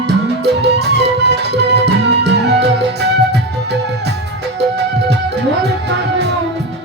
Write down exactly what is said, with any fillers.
(no speech)